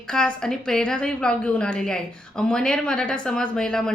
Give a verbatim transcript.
खास आणि प्रेरणादायी ब्लॉग घेऊन आलेले आहे. मनेर मराठा समाज महिला